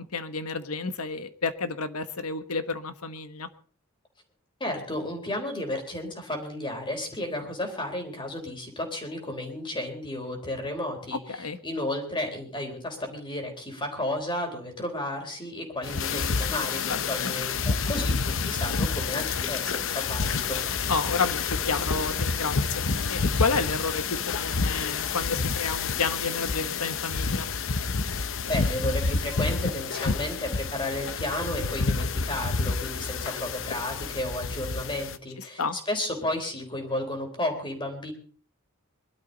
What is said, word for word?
Un piano di emergenza e perché dovrebbe essere utile per una famiglia? Certo, un piano di emergenza familiare spiega cosa fare in caso di situazioni come incendi o terremoti. Okay, Inoltre, i- aiuta a stabilire chi fa cosa, dove trovarsi e quali misure tomare certo. eventualmente, così tutti sanno come agire senza panico. No, ora mi è più chiaro, ti ringrazio. E qual è l'errore più comune quando si crea un piano di emergenza in famiglia? Beh, l'errore più frequente tendenzialmente è preparare il piano e poi dimenticarlo, quindi senza prove pratiche o Ci aggiornamenti. sta. Spesso poi si coinvolgono poco i bambini